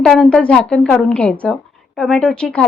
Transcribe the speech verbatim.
त्यानंतर झाकण काढून घ्यायचं. टोमॅटोची खाली